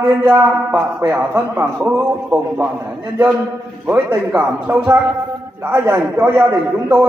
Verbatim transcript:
tiên gia, bạn bè thân bằng hữu hữu cùng toàn thể nhân dân với tình cảm sâu sắc đã dành cho gia đình chúng tôi